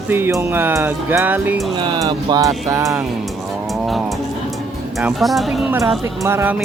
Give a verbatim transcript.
Ito yung uh, galing uh, Batang. Oh. Yan, parating marating marami